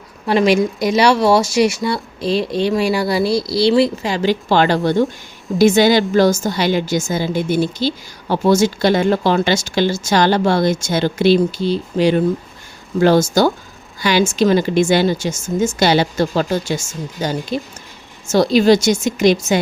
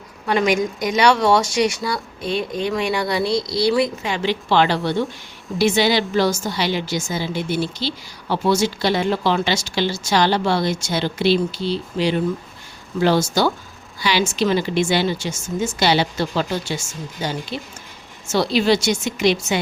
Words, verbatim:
మనం ఎలా వాష్ చేసినా ఏ ఏమైనా కానీ ఏమీ ఫ్యాబ్రిక్ పాడవ్వదు. డిజైనర్ బ్లౌజ్తో హైలైట్ చేశారండి. దీనికి ఆపోజిట్ కలర్లో కాంట్రాస్ట్ కలర్ చాలా బాగా ఇచ్చారు. క్రీమ్కి మెరూన్ బ్లౌజ్తో హ్యాండ్స్కి మనకు డిజైన్ వచ్చేస్తుంది, స్కాలప్తో పాటు వచ్చేస్తుంది దానికి. సో ఇవి వచ్చేసి క్రేప్